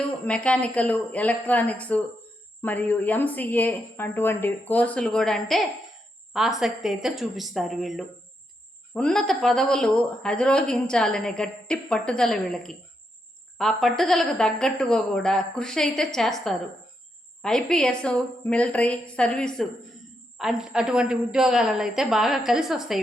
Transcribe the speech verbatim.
Mechanical, electronics మరియు MCA అటువంటి కోర్సులు కూడా అంటే ఆసక్తి అయితే చూపిస్తారు వీళ్ళు. ఉన్నత పదవులు అధిరోహించాలనే గట్టి పట్టుదల వీళ్ళకి. ఆ పట్టుదలకు తగ్గట్టుగా కూడా కృషి అయితే చేస్తారు. ఐపీఎస్, మిలిటరీ సర్వీసు అటువంటి ఉద్యోగాలలో అయితే బాగా కలిసి వస్తాయి.